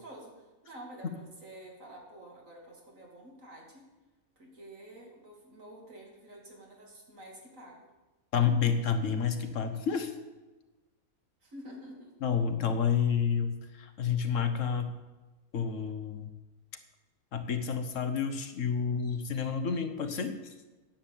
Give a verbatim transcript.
gostoso. Não, vai dar pra você falar, pô, agora eu posso comer à vontade, porque o meu, meu treino no final de semana tá mais que pago. Tá bem, tá bem mais que pago. Não, então aí a gente marca o, a pizza no sábado e o, e o cinema no domingo, pode ser?